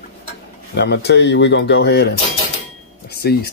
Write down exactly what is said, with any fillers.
And I'm gonna tell you, we're gonna go ahead and see